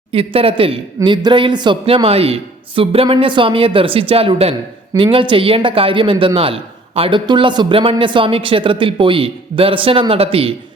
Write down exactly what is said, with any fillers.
ഇത്തരത്തിൽ നിദ്രയിൽ സ്വപ്നമായി സുബ്രഹ്മണ്യസ്വാമിയെ ദർശിച്ചാലുടൻ നിങ്ങൾ ചെയ്യേണ്ട കാര്യമെന്തെന്നാൽ അടുത്തുള്ള സുബ്രഹ്മണ്യസ്വാമി ക്ഷേത്രത്തിൽ പോയി ദർശനം നടത്തി